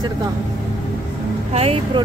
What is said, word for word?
high